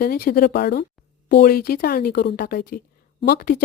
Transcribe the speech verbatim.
त्याने छिद्र पाडून पोळीची चाळणी करून टाकायची. मग तिच्या